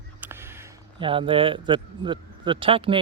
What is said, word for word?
And the, the, the, the technique